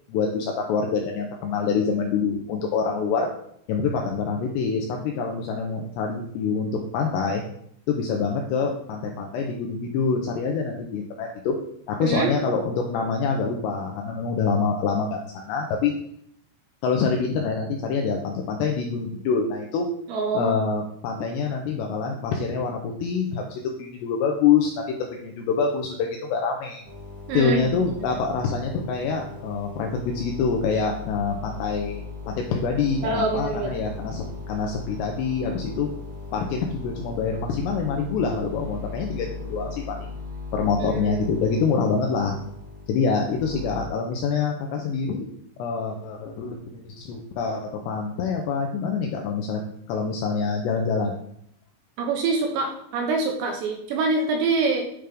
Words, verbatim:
buat wisata keluarga dan yang terkenal dari zaman dulu untuk orang luar, ya mungkin Pantai Parangtritis. Tapi kalau misalnya mau cari view untuk pantai, itu bisa banget ke pantai-pantai di Gunung Kidul. Cari aja nanti di internet gitu. Tapi soalnya kalau untuk namanya agak lupa karena memang udah lama lama nggak kesana. Tapi kalau cari di internet nanti cari aja pantai-pantai di Gunung Kidul. Nah itu oh. uh, pantainya nanti bakalan pasirnya warna putih, habis itu view-nya juga bagus, nanti tebingnya juga bagus, udah gitu nggak rame. Feel-nya tuh apa rasanya tuh kayak uh, private beach gitu, kayak uh, pantai pantai pribadi. Oh, kenapa? Karena ya karena sepi, karena sepi tadi, habis itu parkir juga cuma bayar maksimal lima ribu lah kalau bawa motor, kayaknya tiga ribu doang sih paling per motornya gitu. Udah gitu murah banget lah. Jadi ya itu sih Kak. Kalau misalnya Kakak sendiri uh, suka atau pantai apa gimana nih Kak kalau misalnya kalau misalnya jalan-jalan? Aku sih suka pantai suka sih. Cuma tadi